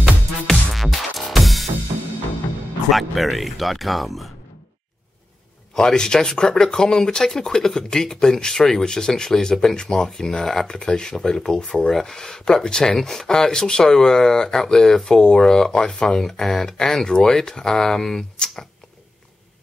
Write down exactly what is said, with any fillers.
Crackberry dot com. Hi, this is James from Crackberry dot com, and we're taking a quick look at Geekbench three, which essentially is a benchmarking uh, application available for uh, BlackBerry ten. Uh, it's also uh, out there for uh, iPhone and Android. Um,